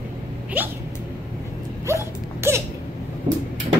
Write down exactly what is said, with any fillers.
Ready? Ready? Get it!